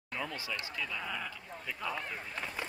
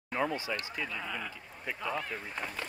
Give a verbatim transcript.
Normal sized kid, you're going to get picked off every time.